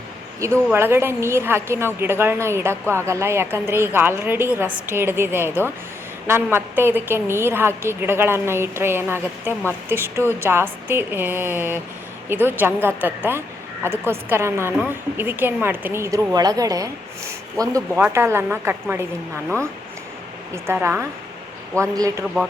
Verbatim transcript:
ಇದು ಒಳಗಡೆ ನೀರು ಹಾಕಿ ನಾವು ಗಿಡಗಳನ್ನ ಇಡೋಕ್ಕೂ ಆಗಲ್ಲ, ಯಾಕಂದರೆ ಈಗ ಆಲ್ರೆಡಿ ರಸ್ಟ್ ಹಿಡಿದಿದೆ ಇದು. ನಾನು ಮತ್ತೆ ಇದಕ್ಕೆ ನೀರು ಹಾಕಿ ಗಿಡಗಳನ್ನು ಇಟ್ಟರೆ ಏನಾಗುತ್ತೆ, ಮತ್ತಿಷ್ಟು ಜಾಸ್ತಿ ಇದು ಜಂಗ್ ಹತ್ತತ್ತೆ. ಅದಕ್ಕೋಸ್ಕರ ನಾನು ಇದಕ್ಕೇನು ಮಾಡ್ತೀನಿ, ಇದ್ರ ಒಳಗಡೆ ಒಂದು ಬಾಟಲನ್ನು ಕಟ್ ಮಾಡಿದ್ದೀನಿ ನಾನು. ಈ ಥರ ಒಂದು ಲೀಟ್ರ್ ಬಾಟಲ್